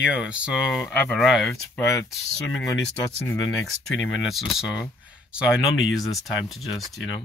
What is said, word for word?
Yo, so I've arrived, but swimming only starts in the next twenty minutes or so. So I normally use this time to just, you know,